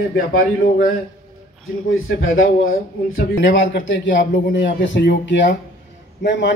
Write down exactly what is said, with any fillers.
व्यापारी लोग हैं जिनको इससे फायदा हुआ है, उन सभी धन्यवाद करते हैं कि आप लोगों ने यहाँ पे सहयोग किया। मैं